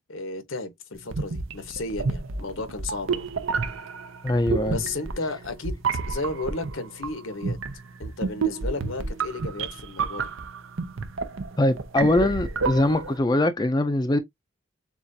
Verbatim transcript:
آه، تعب في الفترة دي نفسيا، يعني الموضوع كان صعب. ايوه ايوه. بس انت اكيد زي ما بقول لك كان في ايجابيات. انت بالنسبة لك بقى كانت ايه الايجابيات في الموضوع ده؟ طيب اولا زي ما كنت بقول لك ان انا بالنسبه لي